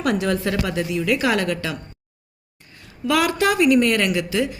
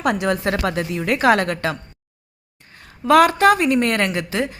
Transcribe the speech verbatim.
പഞ്ചവത്സര പദ്ധതിയുടെ കാലഘട്ടം. വാർത്താവിനിമയ രംഗത്ത്